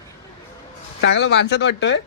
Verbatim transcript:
चांगला माणसात वाटतोय.